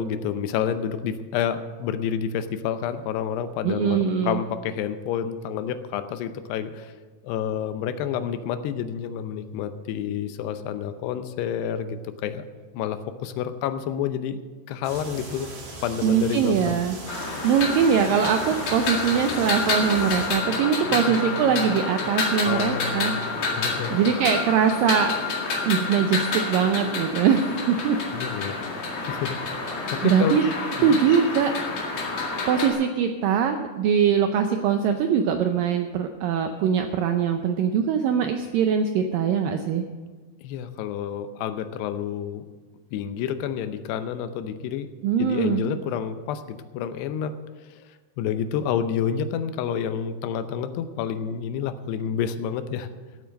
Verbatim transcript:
Gitu, misalnya duduk di eee, berdiri di festival kan, orang-orang pada Mhm ngerekam mhm. pakai handphone, tangannya ke atas gitu kayak, eee, mereka nggak menikmati jadinya nggak menikmati suasana konser gitu, kayak malah fokus ngerekam semua jadi kehalang gitu pandangan dari Mungkin nonton. ya, mungkin ya kalau aku posisinya selevel sama mereka, tapi ini tuh posisiku lagi di atasnya Oh, mereka. oke. Jadi kayak kerasa, ih majestic banget gitu. Iya ya. Tapi Berarti kalau itu juga, posisi kita di lokasi konser tuh juga bermain per eee, punya peran yang penting juga sama experience kita, ya nggak sih? Iya, kalau agak terlalu pinggir kan ya di kanan atau di kiri, jadi Mmm. angle-nya kurang pas gitu, kurang enak. Udah gitu audionya kan kalau yang tengah-tengah tuh paling inilah, paling best banget ya.